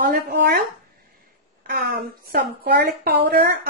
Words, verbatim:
olive oil, um, some garlic powder.